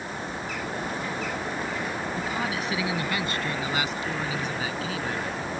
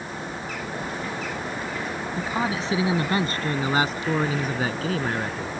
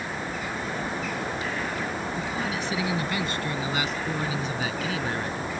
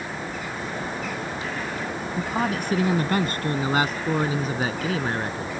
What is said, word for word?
The pod is sitting on the bench during the last four innings of that game, I reckon.